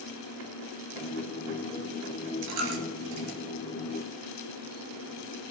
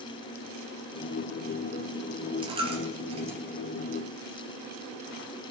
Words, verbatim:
(no speech)